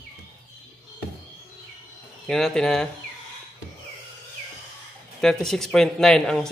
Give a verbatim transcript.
Tingnan natin ha. thirty-six point nine ang